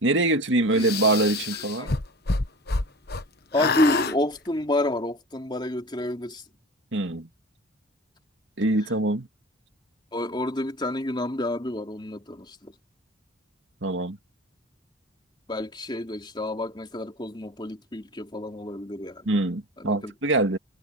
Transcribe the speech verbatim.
Nereye götüreyim öyle barlar için falan? Abi Often Bar var. Often Bar'a götürebilirsin. Hmm. İyi tamam. O- orada bir tane Yunan bir abi var. Onunla tanıştır. Tamam. Belki şey de işte, aa bak ne kadar kozmopolit bir ülke falan olabilir yani. Hmm. Hani kırk, Mantıklı geldi.